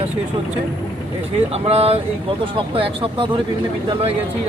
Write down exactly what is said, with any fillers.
শেষ হচ্ছে। আমরা এই গত সপ্তাহ এক সপ্তাহ ধরে বিভিন্ন বিদ্যালয়ে গেছি,